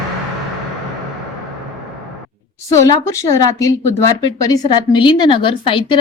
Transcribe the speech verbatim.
सोलापूर शहरातील बुधवारपेठ परिसरात मिलिंद नगर साहित्य